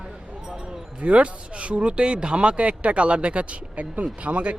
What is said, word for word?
viewers শুরুতেই ধামাকা একটা কালার দেখাচ্ছি, একদম ধামাকা